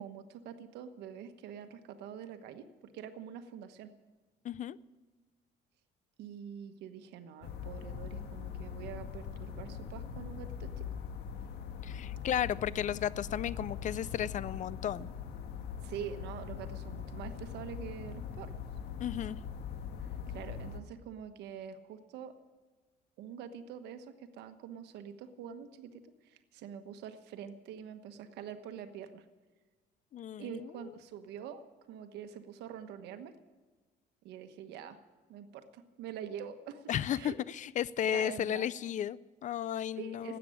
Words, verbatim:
como muchos gatitos bebés que habían rescatado de la calle, porque era como una fundación. Ujú. Y yo dije, no, el pobre Dory, como que voy a perturbar su paz con un gatito chico. Claro, porque los gatos también como que se estresan un montón. Sí, no, los gatos son mucho más estresables que los perros. Ujú. Claro, entonces como que justo un gatito de esos que estaban como solitos jugando, chiquitito, se me puso al frente y me empezó a escalar por la pierna. Y Mm. cuando subió, como que se puso a ronronearme. Y yo dije, ya, no importa, me la llevo. Este es el Además, elegido. Ay, sí, es no.